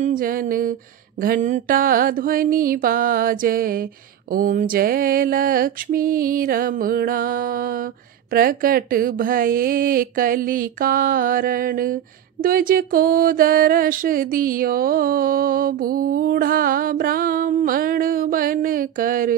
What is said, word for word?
जन घंटा ध्वनि बाजै ओम जय लक्ष्मी रमणा। प्रकट भये कलि कारण द्विज को दर्श दियो बूढ़ा ब्राह्मण बन कर